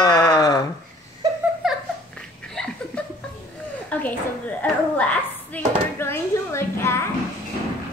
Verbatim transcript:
Okay, so the last thing we're going to look at